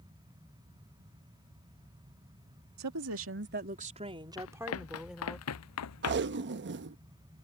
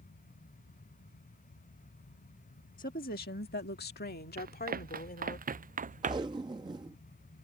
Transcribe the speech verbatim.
Suppositions that look strange are pardonable in our